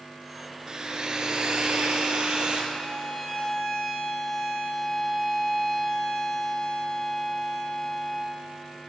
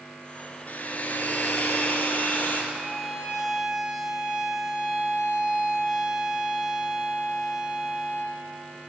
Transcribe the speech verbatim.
(no speech)